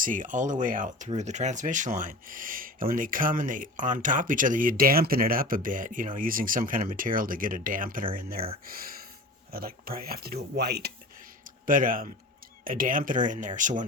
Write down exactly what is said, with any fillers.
see all the way out through the transmission line. And when they come and they on top of each other, you dampen it up a bit, you know, using some kind of material to get a dampener in there. I'd like to probably have to do it white, but um, a dampener in there. So when